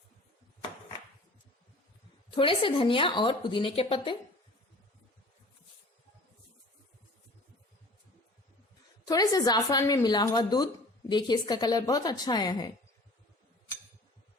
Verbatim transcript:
थोड़े से धनिया और पुदीने के पत्ते, थोड़े से जाफरान में मिला हुआ दूध। देखिए इसका कलर बहुत अच्छा आया है।